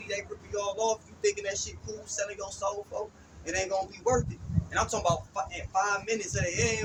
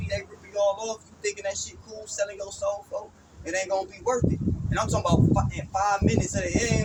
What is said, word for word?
they rip you all off. You thinking that shit cool, selling your soul, folks. It ain't gonna be worth it. And I'm talking about in five minutes of the end.